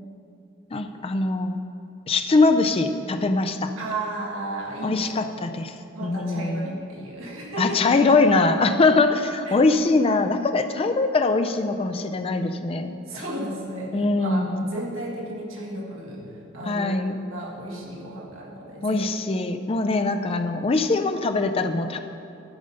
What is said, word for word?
ああの、ひつまぶし食べました。ああ、いい美味しかったです。うーまた茶色いっん。ていう。あ、茶色いな。美味しいな。だから茶色いから美味しいのかもしれないですね。うーまあ、あの、全ん。体的に茶色く、あの、いろはい。んな美味しいご飯があるので、美味ぜひ。しい。もうね、なんかあの、美味しいもの食べれたらもうた